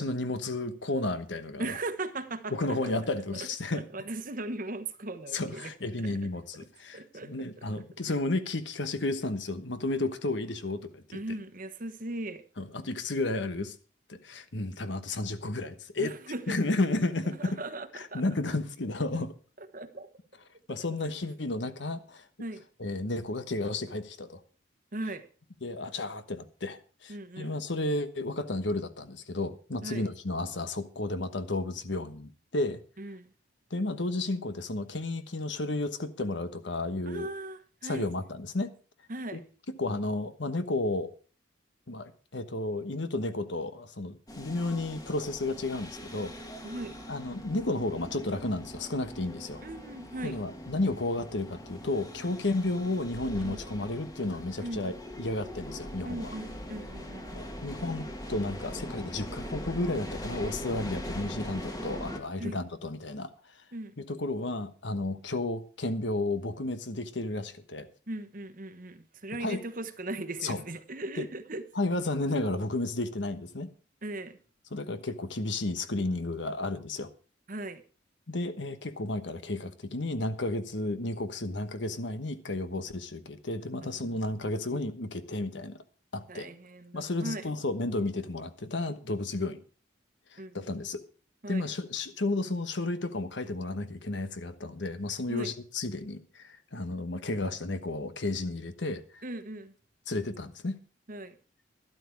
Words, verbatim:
の荷物コーナーみたいのが僕の方にあったりとかして。私の荷物コーナー。そう、エビネ荷物。ね、あのそれもね聞、聞かせてくれてたんですよ。まとめておくといいでしょとか言って言って。うん、優しい。あといくつぐらいあるって。うん、多分あとさんじゅっこぐらいです。えってなってたんですけど。まあそんな日々の中、はい、えー、猫が怪我をして帰ってきたと。はい。で、あちゃーってなって。うんで、うん、まあ、それ分かったのは夜だったんですけど、まあ、次の日の朝、速攻でまた動物病院に行って、うん、で、まあ、同時進行でその検疫の書類を作ってもらうとかいう作業もあったんですね。はい。結構あの、まあ、猫を、まあ、えっと、犬と猫と、その、微妙にプロセスが違うんですけど、あの、猫の方がまあちょっと楽なんですよ。少なくていいんですよ。はい、何を怖がってるかっていうと、狂犬病を日本に持ち込まれるっていうのをめちゃくちゃ嫌がってるんですよ、日本は。日本となんか世界でじゅっカ国ぐらいだったかな、オーストラリアとニュージーランドとあとアイルランドとみたいな、うん、いうところはあの狂犬病を撲滅できているらしくて、うんうんうんうん、それは入れてほしくないですよね。でタイは残念ながら撲滅できてないんですね。ええ、そうだから結構厳しいスクリーニングがあるんですよ。はい。で、えー結構前から計画的に何ヶ月、入国する何ヶ月前に一回予防接種受けて、で、またその何ヶ月後に受けてみたいな、あっ大て、変まあ、だ。それをずはっとい。そう面倒見ててもらってた動物病院うんだったんです。で、はまあ、い。しょしちょうどその書類とかも書いてもらわなきゃいけないやつがあったので、まあ、そのは用い。紙ついでに、あの、まあ、怪我した猫をケージに入れてうん連れてったんですね。うん。はい。